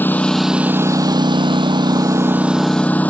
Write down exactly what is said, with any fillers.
(no speech)